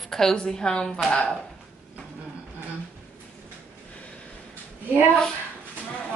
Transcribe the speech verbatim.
cozy home vibe. Mm-mm. Yeah.